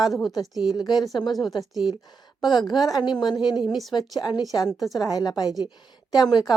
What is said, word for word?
वाद होत असतील, गैरसमज होत असतील, बघा घर आणि मन हे नेहमी स्वच्छ आणि शांतच राहायला पाहिजे. त्यामुळे का